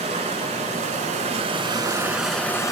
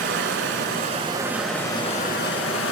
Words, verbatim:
(no speech)